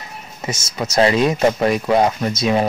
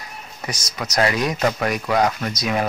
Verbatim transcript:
त्यस पछाडी तपाईको आफ्नो जीमेल